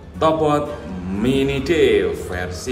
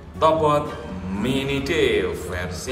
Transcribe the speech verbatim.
Topot Mini D versi